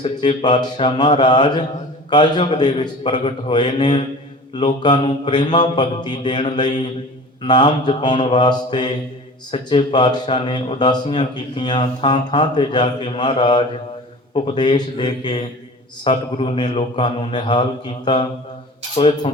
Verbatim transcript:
ਸੱਚੇ ਪਾਤਸ਼ਾਹ ਮਹਾਰਾਜ ਕਲਯੁਗ ਦੇ ਵਿੱਚ ਪ੍ਰਗਟ ਹੋਏ ਨੇ ਲੋਕਾਂ ਨੂੰ ਪ੍ਰੇਮਾ ਭਗਤੀ ਦੇਣ ਲਈ, ਨਾਮ ਜਪਾਉਣ ਵਾਸਤੇ। ਸੱਚੇ ਪਾਤਸ਼ਾਹ ਨੇ ਉਦਾਸੀਆਂ ਕੀਤੀਆਂ, ਥਾਂ ਥਾਂ ਤੇ ਜਾ ਕੇ ਮਹਾਰਾਜ ਉਪਦੇਸ਼ ਦੇ ਕੇ ਸਤਿਗੁਰੂ ਨੇ ਲੋਕਾਂ ਨੂੰ ਨਿਹਾਲ ਕੀਤਾ। ਸੋ ਇੱਥੋਂ